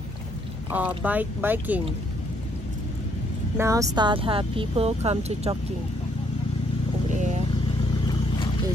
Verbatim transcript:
or bike biking. Now start have people come to jogging.